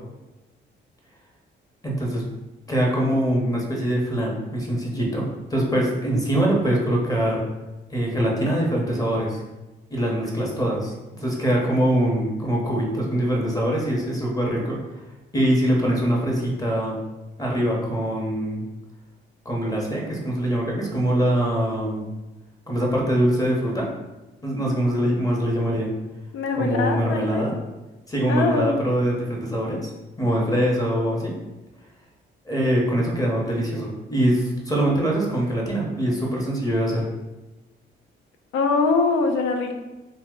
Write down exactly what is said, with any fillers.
Entonces queda como una especie de flan muy sencillito. Entonces pues encima le puedes colocar eh, gelatina de diferentes sabores y las mezclas todas. Entonces queda como, un- como cubitos con diferentes sabores y es es súper rico. Y si le pones una fresita arriba con, con glacé, que es como se le llama acá, que es como la, como esa parte dulce de fruta. No, no sé cómo se le, cómo se le llamaría. Como Mermelada, tal vez. mermelada. Sí, como mermelada, Ah, pero de diferentes sabores. Como de fresa o así. Eh, con eso queda delicioso. Y es- solamente lo haces con gelatina. Y es súper sencillo de hacer. oh, suena rico.